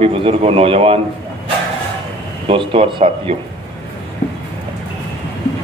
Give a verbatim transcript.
बुजुर्गों, नौजवान दोस्तों और साथियों,